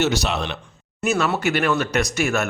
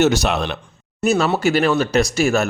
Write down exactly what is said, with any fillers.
ഒരു സാധനം. ഇനി നമുക്കിതിനെ ഒന്ന് ടെസ്റ്റ് ചെയ്താൽ